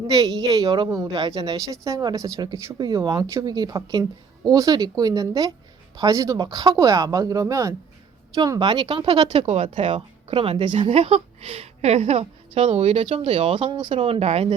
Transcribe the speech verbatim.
근데 이게 여러분 우리 알잖아요. 실생활에서 저렇게 큐빅이 왕 큐빅이 박힌 옷을 입고 있는데 바지도 막 하고야 막 이러면 좀 많이 깡패 같을 것 같아요. 그러면 안 되잖아요. 그래서 저는 오히려 좀 더 여성스러운 라인을